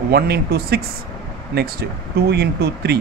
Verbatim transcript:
one into six, next two into three.